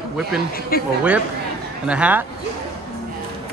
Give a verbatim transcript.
whipping, a whip, and a hat.